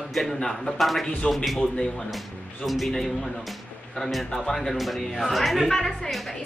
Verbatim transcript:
Ganun na, parang naging zombie mode na yung ano, zombie na yung ano, karamihan tao, parang ganun ba nangyayari? Oh, ano para sa'yo?